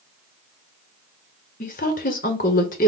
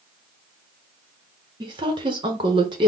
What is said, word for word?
He thought his uncle looked ill.